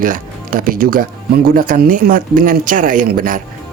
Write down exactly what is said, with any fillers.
tapi juga menggunakan nikmat dengan cara yang benar.